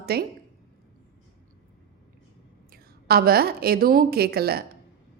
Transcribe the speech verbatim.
அவ எதுவும் கேட்கல.